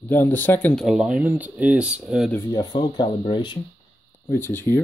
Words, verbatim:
Then the second alignment is uh, the V F O calibration, which is here.